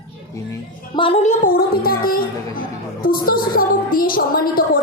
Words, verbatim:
মাননীয় পৌরপিতাকে পুষ্পস্তবক দিয়ে সম্মানিত করে